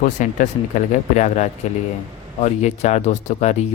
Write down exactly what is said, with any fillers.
वो सेंटर से निकल गए प्रयागराज के लिए और ये चार दोस्तों का री